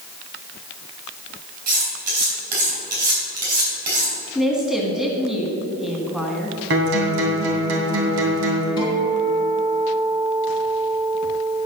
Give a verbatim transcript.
Missed him, didn't you? He inquired.